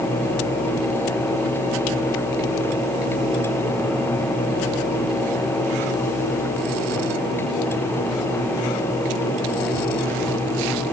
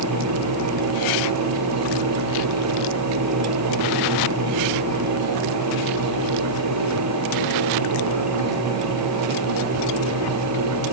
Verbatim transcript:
(no speech)